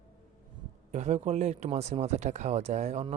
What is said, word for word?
এভাবে করলে একটু মাছের মাথাটা খাওয়া যায়। অন্য